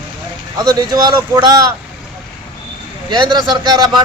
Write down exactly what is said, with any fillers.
ಅದು ನಿಜವಾಗ್ಲೂ ಕೂಡ ಕೇಂದ್ರ ಸರ್ಕಾರ